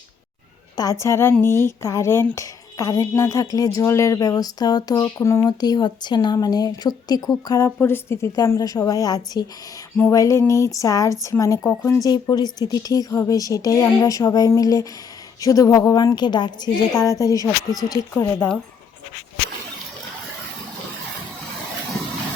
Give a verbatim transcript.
তাছাড়া নেই current, current না থাকলে জলের ব্যবস্থাও তো কোনো মতেই হচ্ছে না, মানে সত্যি খুব খারাপ পরিস্থিতিতে আমরা সবাই আছি। মোবাইলে নেই চার্জ, মানে কখন যে এই পরিস্থিতি ঠিক হবে সেটাই আমরা সবাই মিলে শুধু ভগবানকে ডাকছি যে তাড়াতাড়ি সব কিছু ঠিক করে দাও।